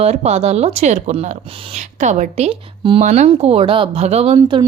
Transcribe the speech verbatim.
వారి పాదాల్లో చేరుకున్నారు. కాబట్టి మనం కూడా భగవంతుని